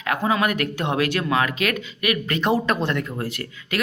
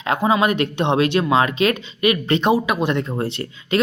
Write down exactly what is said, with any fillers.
এখন আমাদের দেখতে হবে যে মার্কেট এর ব্রেকআউটটা কোথা থেকে হয়েছে, ঠিক আছে।